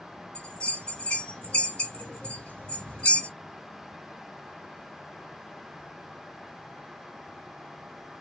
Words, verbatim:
(no speech)